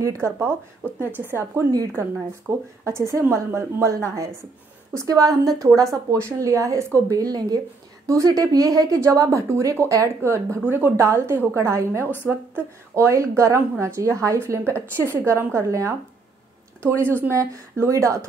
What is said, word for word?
Need कर पाओ उतने अच्छे से आपको नीड करना है, इसको अच्छे से मल मल मलना है ऐसे। उसके बाद हमने थोड़ा सा पोर्शन लिया है, इसको बेल लेंगे। दूसरी टिप ये है कि जब आप भटूरे को ऐड भटूरे को डालते हो कढ़ाई में, उस वक्त ऑयल गर्म होना चाहिए, हाई फ्लेम पे अच्छे से गर्म कर लें आप। थोड़ी सी उसमें लोई डाल